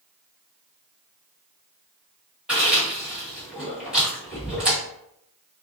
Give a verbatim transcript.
(no speech)